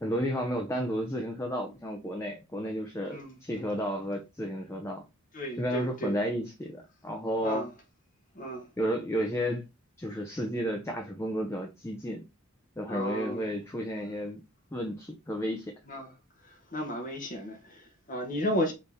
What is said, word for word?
很多地方没有单独的自行车道，像国内，国内就是嗯汽车道和自行车道，对这边都是混在一起的，然后嗯嗯有有些就是司机的驾驶风格比较激进，就很容易会出现一些问题和危险。啊，那蛮危险的，啊，你让我